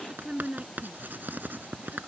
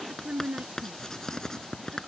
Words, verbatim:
September nineteenth.